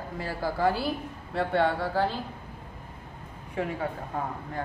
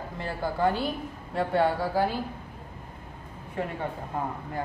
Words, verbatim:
मेरा काका नहीं, मेरा प्यारा काका नहीं, शोने काका, हाँ मेरा